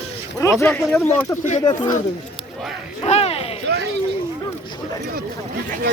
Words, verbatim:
Azrak geldi maaşta tıkıya tuğur demiş.